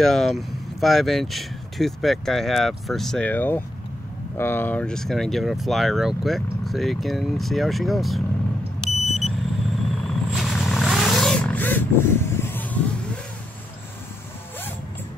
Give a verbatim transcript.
Um, five inch toothpick I have for sale. Uh, we're just gonna give it a fly real quick so you can see how she goes.